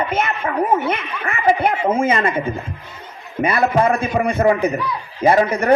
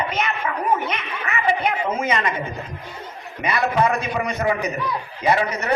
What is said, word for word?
ಹ್ಞೂ ಹ್ಞೂ ಯಾನ ಕತ್ತಿದ್ರು ಮ್ಯಾಲ ಪಾರ್ವತಿ ಪರಮೇಶ್ವರ ಹೊಂಟಿದ್ರು ಯಾರು ಹೊಂಟಿದ್ರು